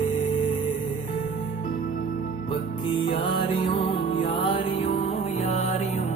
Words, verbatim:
पक्की यारियों यारियों यारियों